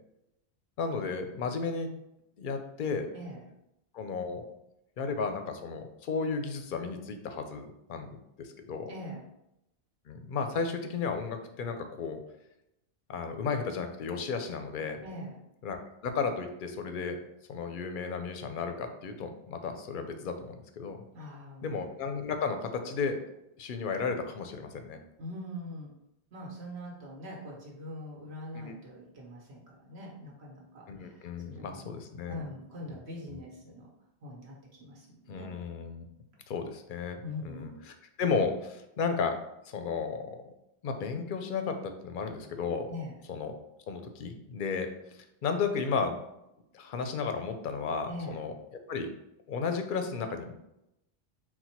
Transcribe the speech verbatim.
なので、真面目にやって、ええ。この、やればなんかその、そういう技術は身についたはずなんですけど、ええ。うん、まあ、最終的には音楽ってなんかこう、あの、上手い下手じゃなくて良し悪しなので、ええ。だだからといってそれで、その有名なミュージシャンになるかっていうと、またそれは別だと思うんですけど、ああ、でも、何らかの形で収入は得られたかもしれませんね。うーん。まあ、その後ね、こう自分を売らうん。ないといけませんからね、なかなか、うんうんうん、ま、そのそうですね。うん、今度はビジうん。ネスの方になってきますもうんね。ーん、そうですね。うん。うん。でも、なんかその、ま、勉強しなかったっていうのもあるんですけど、ええ。そのその時。で、なんとなく今話しながら思ったのは、そええ。の、やっぱり同じクラスん中に